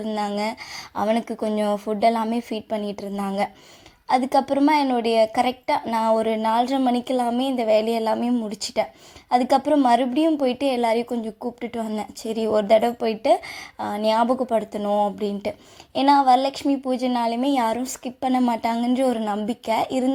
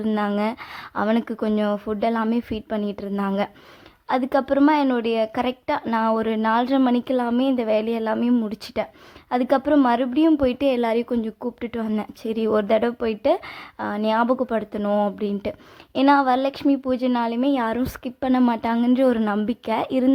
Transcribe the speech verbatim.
இருந்தாங்க. அவனுக்கு கொஞ்சம் ஃபுட் எல்லாமே ஃபீட் பண்ணிகிட்டு இருந்தாங்க. அதுக்கப்புறமா என்னுடைய கரெக்டாக நான் ஒரு நாலரை மணிக்கெல்லாமே இந்த வேலையெல்லாமே முடிச்சிட்டேன். அதுக்கப்புறம் மறுபடியும் போயிட்டு எல்லாரையும் கொஞ்சம் கூப்பிட்டுட்டு வந்தேன். சரி ஒரு தடவை போயிட்டு ஞாபகப்படுத்தணும் அப்படின்ட்டு. ஏன்னா வரலட்சுமி பூஜைனாலுமே யாரும் ஸ்கிப் பண்ண மாட்டாங்கன்ற ஒரு நம்பிக்கை இருந்த